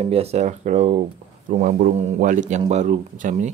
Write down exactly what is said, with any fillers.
Biasa kalau rumah burung walit yang baru macam ini,